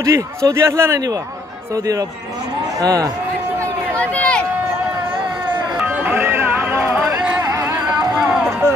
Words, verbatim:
सौदी सौदी असला नाही निवा सौदी अरब हाँ